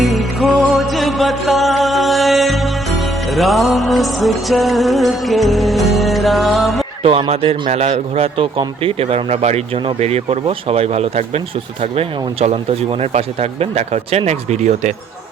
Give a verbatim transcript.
खोज बताए राम से चल के राम। তো আমাদের মেলা ঘোরা তো কমপ্লিট, এবার আমরা বাড়ির জন্য বেরিয়ে পড়বো। সবাই ভালো থাকবেন, সুস্থ থাকবেন এবং চলন্ত জীবনের পাশে থাকবেন। দেখা হচ্ছে নেক্সট ভিডিওতে।